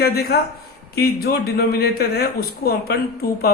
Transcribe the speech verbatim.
क्या देखा कि जो डिनोमिनेटर है उसको अपन टू पावर